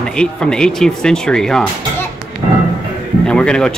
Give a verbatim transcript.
Eight from the eighteenth century, huh? Yep. And we're gonna go